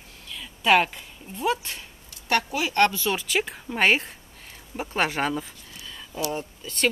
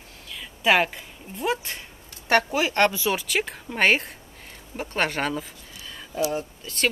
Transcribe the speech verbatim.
Так, вот такой обзорчик моих баклажанов. Сегодня